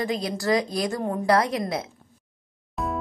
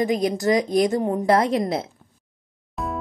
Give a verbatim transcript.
என்று ஏதும் உண்டா என்ன?